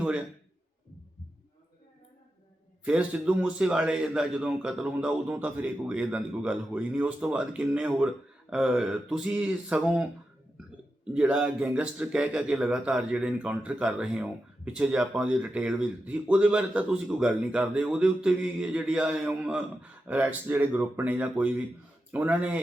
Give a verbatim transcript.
ਹੋ ਰਿਹਾ। ਫਿਰ ਸਿੱਧੂ ਮੂਸੇਵਾਲੇ ਦਾ ਜਦੋਂ ਕਤਲ ਹੁੰਦਾ ਉਦੋਂ ਤਾਂ ਫਿਰ ਕੋਈ ਇੱਦਾਂ ਦੀ ਕੋਈ ਗੱਲ ਹੋਈ ਨਹੀਂ। ਉਸ ਤੋਂ ਬਾਅਦ ਕਿੰਨੇ ਹੋਰ ਤੁਸੀਂ ਸਗੋਂ ਜਿਹੜਾ ਗੈਂਗਸਟਰ ਕਹਿ ਕਹਿ ਕੇ ਲਗਾਤਾਰ ਜਿਹੜੇ ਇਨਕਾਊਂਟਰ ਕਰ ਰਹੇ ਹੋ, ਪਿੱਛੇ ਜੇ ਆਪਾਂ ਉਹਦੀ ਡਿਟੇਲ ਵੀ ਦਿੱਤੀ, ਉਹਦੇ ਬਾਰੇ ਤਾਂ ਤੁਸੀਂ ਕੋਈ ਗੱਲ ਨਹੀਂ ਕਰਦੇ। ਉਹਦੇ ਉੱਤੇ ਵੀ ਜਿਹੜੀ ਆ ਰਾਈਟਸ ਜਿਹੜੇ ਗਰੁੱਪ ਨੇ ਜਾਂ ਕੋਈ ਵੀ ਉਹਨਾਂ ਨੇ